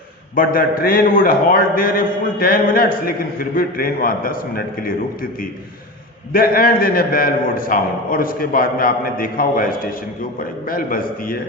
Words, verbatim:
But the train would halt there a full ten minutes, लेकिन फिर भी train वहां दस मिनट के लिए रुकती थी। The end then A bell would sound, और उसके बाद में आपने देखा होगा स्टेशन के ऊपर एक बेल बजती है।